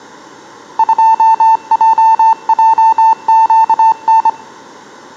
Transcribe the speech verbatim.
(no speech)